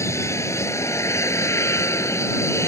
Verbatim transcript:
(no speech)